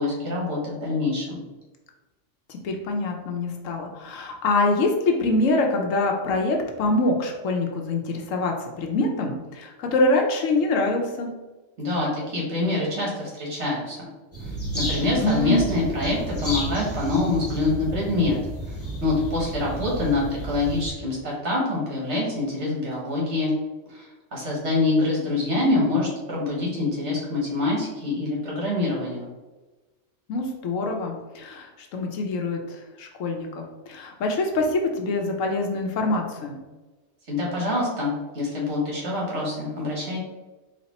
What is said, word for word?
поиске работы в дальнейшем. Теперь понятно мне стало. А есть ли примеры, когда проект помог школьнику заинтересоваться предметом, который раньше не нравился? Да, такие примеры часто встречаются. Например, совместные проекты помогают по-новому взглянуть на предмет. Ну вот после работы над экологическим стартапом появляется интерес к биологии, а создание игры с друзьями может пробудить интерес к математике или программированию. Ну, здорово, что мотивирует школьников. Большое спасибо тебе за полезную информацию. Всегда, пожалуйста, если будут еще вопросы, обращайтесь.